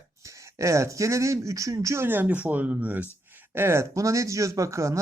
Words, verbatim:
Evet, gelelim üçüncü önemli formülümüz. Evet, buna ne diyeceğiz bakın.